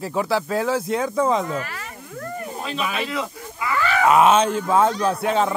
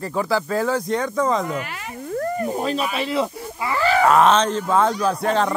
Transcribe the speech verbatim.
Que corta pelo, ¿es cierto, Baldo? No, no, no. Ay, Baldo, así agarra.